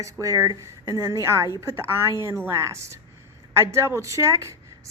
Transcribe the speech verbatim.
squared, and then the I. You put the I in last. I double check.